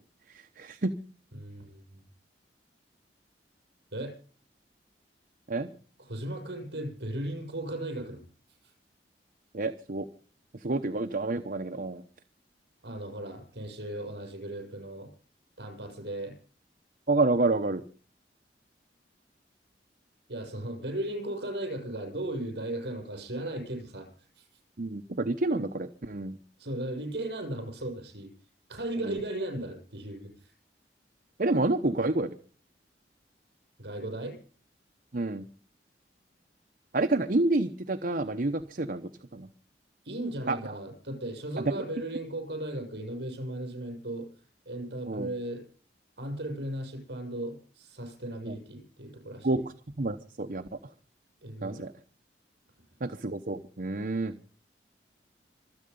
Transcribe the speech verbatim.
うんえ、え小島くんってベルリン工科大学の？え、すご。すごっていうか、ちょ、あんまよくわかんないけど、うん。あの、ほら、研修同じグループの単発で、わかるわかるわかる。いや、そのベルリン工科大学がどういう大学なのか知らないけどさ、うん。とか理系なんだ、これ。うん。そうだ、理系なんだもそうだし、海外うん。大なんだっていう。え、でもあの子外語やで。外語大。うん。あれかな、院で行ってたか、まあ、留学してたかどっちかかな。いいんじゃないかあ、な。だって所あ、だ、属はベルリン工科大学イノベーションマネジメントエンターうん。プレ、アントレプレナーシップサステナビリティっていうところらしい。僕とかもそう、やば。えぐ。なんそれ。なんかすごそう。うーん。